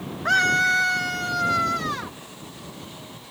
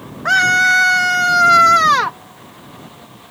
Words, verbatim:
(no speech)